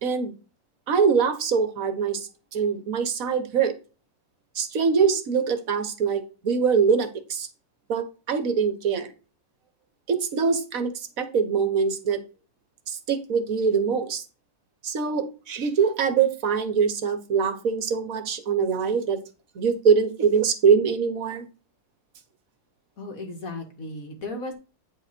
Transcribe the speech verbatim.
And I laughed so hard my s- and my side hurt. Strangers look at us like we were lunatics, but I didn't care. It's those unexpected moments that stick with you the most. So, did you ever find yourself laughing so much on a ride that you couldn't even scream anymore? Oh, exactly. There was